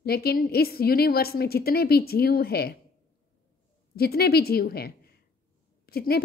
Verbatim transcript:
लेकिन इस यूनिवर्स में जितने भी जीव है जितने भी जीव हैं जितने